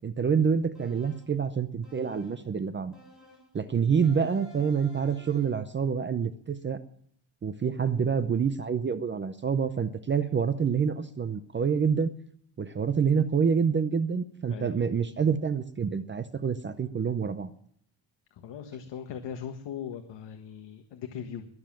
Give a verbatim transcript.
أنت الويندو ويندك تعمل لها skip عشان تنتقل على المشهد اللي بعده. لكن heat بقى فاهم، أنت عارف شغل العصابة بقى اللي بتسرق، وفي حد بقى بوليس عايز يقبض على العصابة، فأنت تلاقي الحوارات اللي هنا أصلا قوية جدا والحوارات اللي هنا قوية جدا جدا، فأنت ايوه م- مش قادر تعمل skip، أنت عايز تاخد الساعتين كلهم ورا بعض. خلاص قشطة، ممكن أنا كده اشوفه وابقى يعني اديك ريفيو.